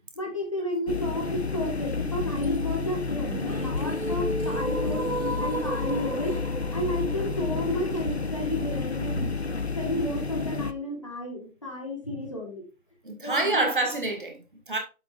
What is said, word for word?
But if you when we talk in progress, because I heard the pro- lots of cardio and cardio, I like to so much and spend uh, spend most of the time in Thai Thai series only. Thai are fascinating. Thai